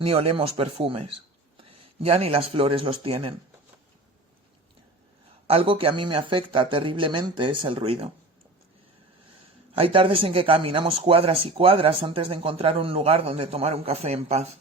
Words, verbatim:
ni olemos perfumes. Ya ni las flores los tienen. Algo que a mí me afecta terriblemente es el ruido. Hay tardes en que caminamos cuadras y cuadras antes de encontrar un lugar donde tomar un café en paz.